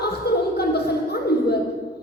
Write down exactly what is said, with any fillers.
agter hom kan begin aanloop